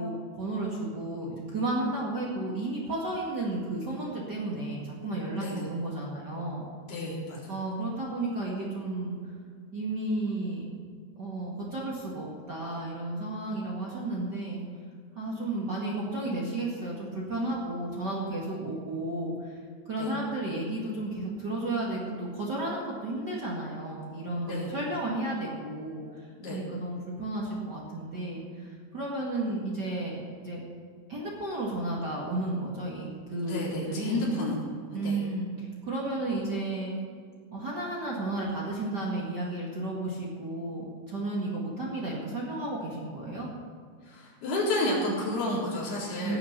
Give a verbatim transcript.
뭐 번호를 주고 이제 그만한다고 해도 이미 퍼져 있는 그 소문들 때문에 자꾸만 연락이 오는 거잖아요. 네. 어 맞아요. 그렇다 보니까 이게 좀 이미 어 걷잡을 수가 없다 이런 상황이라고 하셨는데 아 좀 많이 걱정이 되시겠어요. 좀 불편하고 전화도 계속 오고 그런 네. 사람들의 얘기도 좀 계속 들어줘야 되고 또 거절하는 것도 힘들잖아요. 이런 걸 또 네. 설명을 해야 되고 네. 그러니까 너무 불편하실 것 같은데 그러면은 이제 이제 핸드폰으로 전화가 오는 거죠? 이 네네. 제 그분들이? 핸드폰으로. 네. 음. 그러면은 이제 어 하나하나 전화를 받으신 다음에 이야기를 들어보시고 "저는 이거 못합니다." 이렇게 설명하고 계신 거예요? 현재는 약간 그런 거죠 사실.